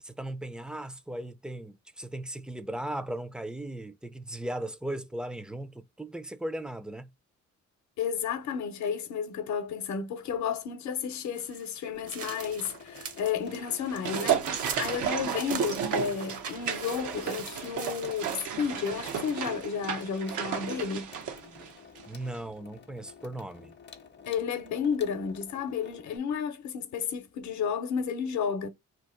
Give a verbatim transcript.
você tá num penhasco, aí tem, tipo, você tem que se equilibrar para não cair, tem que desviar das coisas, pularem junto, tudo tem que ser coordenado, né? Exatamente, é isso mesmo que eu tava pensando, porque eu gosto muito de assistir esses streamers mais é, internacionais, né? Aí eu tava vendo é, um jogo em que o Speed, eu acho que você já, já, já ouviu falar dele. Não, não conheço por nome. Ele é bem grande, sabe? Ele, ele não é, tipo assim, específico de jogos, mas ele joga.